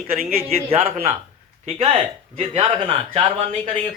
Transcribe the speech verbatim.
करेंगे, ये ध्यान रखना, ठीक है, ये ध्यान रखना। चार बार नहीं करेंगे